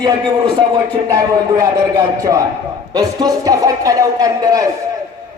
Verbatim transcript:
የግብሩ ሰዎች እንዳይወልዱ ያደርጋቸዋል። እሱ እስከፈቀደው ቀን ድረስ